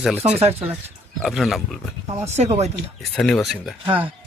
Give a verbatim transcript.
সংসার চালাচ্ছে। আপনার নাম বলবেন? আমার শেখ ওবায়দুল্লাহ, স্থানীয় বাসিন্দা। হ্যাঁ।